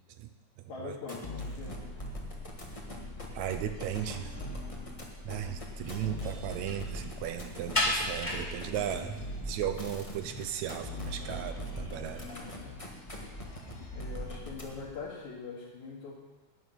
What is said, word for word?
Você paga quanto? Aí depende. Né? trinta, quarenta, cinquenta, sessenta, depende da, de alguma coisa especial, se mais caro, mais barato. Eu acho que ainda vai estar cheio, eu acho que muito